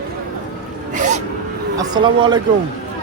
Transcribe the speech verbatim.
আসসালামু আলাইকুম।